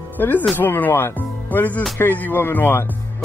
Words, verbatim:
What does this woman want? What does this crazy woman want?